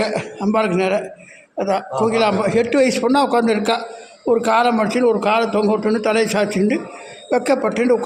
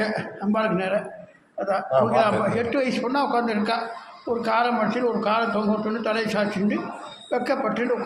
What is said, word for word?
அம்பாளுக்கு நேரம் அதான் கோகிலாம்பா எட்டு வயசு பொண்ணாக உட்காந்துருக்கா. ஒரு காலை மடிச்சுன்னு ஒரு காலை தொங்க விட்டுன்னு தலையை சாய்ச்சிண்டு வெக்கப்பட்டுன்னு